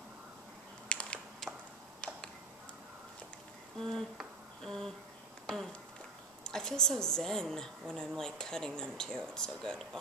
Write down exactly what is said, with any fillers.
Mm, mm, mm. I feel so zen when I'm like cutting them too. It's so good. Oh.